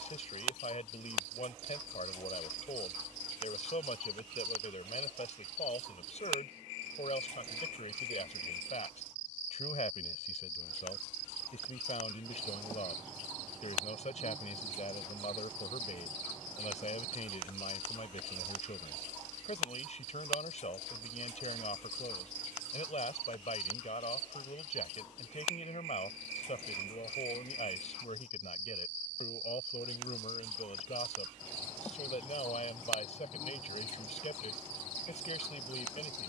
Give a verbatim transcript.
history if I had believed one-tenth part of what I was told. There was so much of it that was either manifestly false and absurd, or else contradictory to the ascertained facts. True happiness, he said to himself, is to be found in bestowing love. There is no such happiness as that of a mother for her babe, unless I have attained it in mine for my victim and her children. Presently, she turned on herself and began tearing off her clothes, and at last, by biting, got off her little jacket, and taking it in her mouth, stuffed it into a hole in the ice where he could not get it. Through all floating rumor and village gossip, so that now I am by second nature a true skeptic, and scarcely believe anything